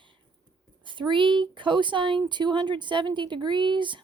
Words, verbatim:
three cosine two hundred seventy degrees.